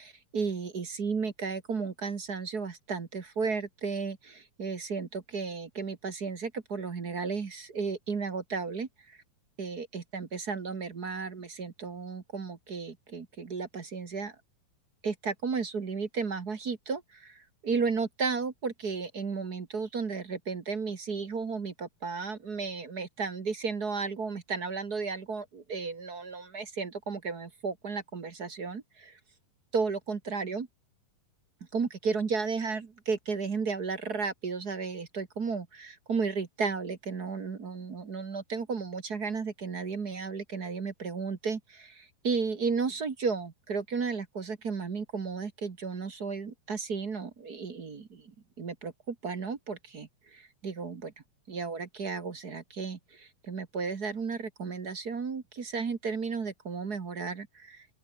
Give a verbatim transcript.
y, y sí me cae como un cansancio bastante fuerte. Eh, siento que, que mi paciencia, que por lo general es eh, inagotable, eh, está empezando a mermar. Me siento un- como que, que que la paciencia está como en su límite más bajito, y lo he notado porque en momentos donde de repente mis hijos o mi papá me, me están diciendo algo, me están hablando de algo, eh, no, no me siento como que me enfoco en la conversación, todo lo contrario, como que quiero ya dejar que, que dejen de hablar rápido, ¿sabes? Estoy como, como irritable, que no, no, no, no no tengo como muchas ganas de que nadie me hable, que nadie me pregunte. Y y no soy yo. Creo que una de las cosas que más me incomoda es que yo no soy así, ¿no? Y, y- y me preocupa, ¿no? Porque digo, bueno, ¿y ahora qué hago? ¿Será que, que me puedes dar una recomendación quizás en términos de cómo mejorar